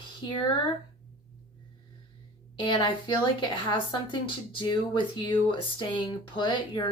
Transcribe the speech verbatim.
here. And I feel like it has something to do with you staying put. You're